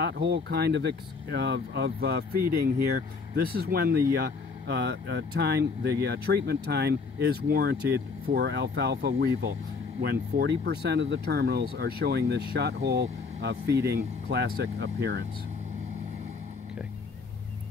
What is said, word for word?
that whole kind of ex of, of uh, feeding here, this is when the uh, uh, uh, time, the uh, treatment time is warranted for alfalfa weevil, when forty percent of the terminals are showing this shot hole uh, feeding classic appearance.